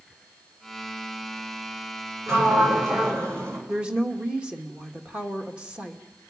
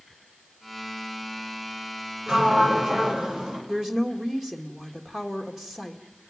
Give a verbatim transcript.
There's no reason why the power of sight